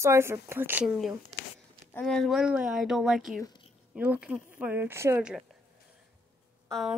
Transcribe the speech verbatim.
Sorry for pushing you. And there's one way I don't like you. You're looking for your children. Uh,